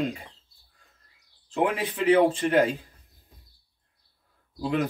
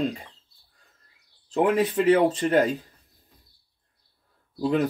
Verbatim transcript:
So in this video today, we're going